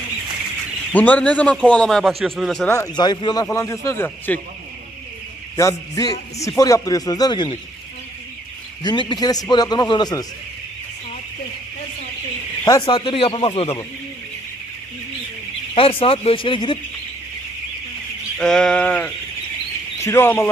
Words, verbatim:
Bunları ne zaman kovalamaya başlıyorsunuz mesela? Zayıflıyorlar falan diyorsunuz ya. Şey. Ya bir spor yaptırıyorsunuz değil mi günlük? Günlük bir kere spor yaptırmak zorundasınız. Saatte, her saatte. Her saatte bir yapılmak zorunda bu. Her saat böyle içeri gidip ee, kilo almaları